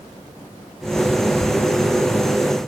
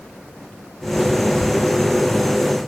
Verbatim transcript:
(no speech)